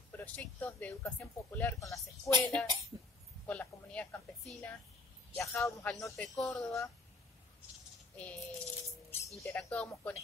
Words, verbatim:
proyectos de educación popular con las escuelas, con las comunidades campesinas, viajábamos al norte de Córdoba, eh, interactuábamos con